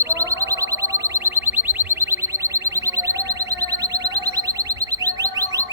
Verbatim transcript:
(no speech)